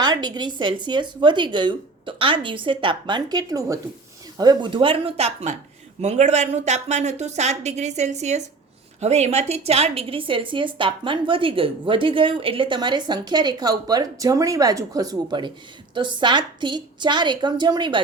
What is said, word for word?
ચાર degree Celsius વધી ગયું તો આ દિવસે તાપમાન કેટલું હતું? હવે બુધવારનું તાપમાન, મંગળવારનું તાપમાન હતું સાત ડિગ્રી સેલ્સિયસ. હવે એમાંથી ચાર ડિગ્રી સેલ્સિયસ તાપમાન વધી ગયું. વધી ગયું એટલે તમારે સંખ્યા રેખા ઉપર જમણી બાજુ ખસવું પડે. તો સાતથી ચાર એકમ જમણી બાજુ